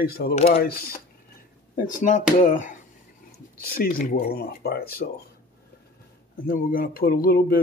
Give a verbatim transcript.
Otherwise, it's not uh, seasoned well enough by itself. And then we're going to put a little bit